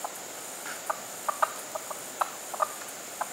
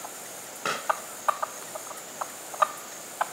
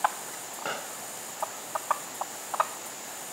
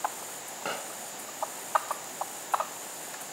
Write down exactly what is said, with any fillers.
(no speech)